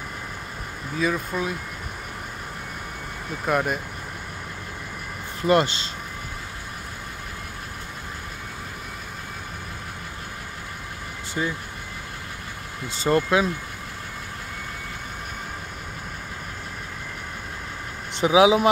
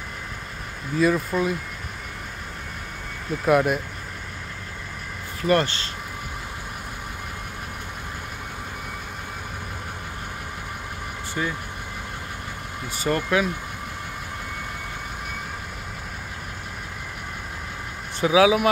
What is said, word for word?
beautifully. Look at it. Flush. See? It's open. Cerralo más.